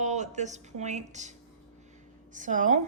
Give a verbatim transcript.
at this point. So